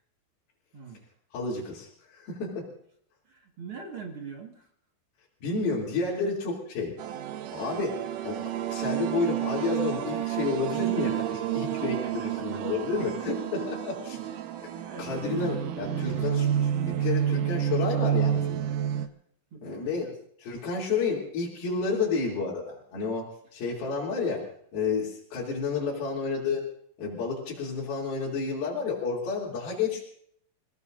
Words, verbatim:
Hmm. Halıcı kız. Nereden biliyorsun? Bilmiyorum. Diğerleri çok şey. Abi Selvi Boylum, Ali Yazman'ın ilk şey olabilir mi ya? İlk renkli olabilir mi? Kadri'nin, yani Türkan, bir kere Türkan Şoray var yani. Ve Türkan Şoray'ın ilk yılları da değil bu arada. Hani o şey falan var ya, e, Kadir İnanır'la falan oynadığı, e, balıkçı kızını falan oynadığı yıllar var ya, ortalarda daha geç